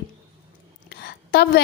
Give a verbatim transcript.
तब